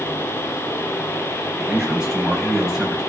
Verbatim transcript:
Entrance to Mark Wheels Cemetery.